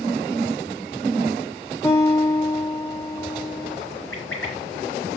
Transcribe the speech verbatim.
(no speech)